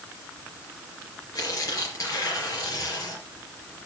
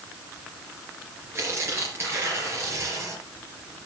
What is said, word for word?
(no speech)